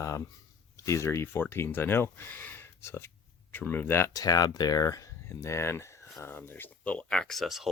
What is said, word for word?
Um, these are E fourteens, I know. So I have to remove that tab there. And then um, there's a little access hole